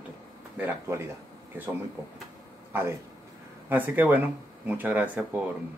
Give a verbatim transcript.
de la actualidad, que son muy pocos. A ver, así que bueno, muchas gracias por